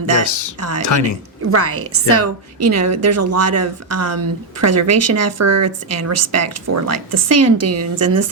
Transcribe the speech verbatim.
that yes, uh, tiny. Right. So, yeah. you know, there's a lot of um, preservation efforts and respect for like the sand dunes and the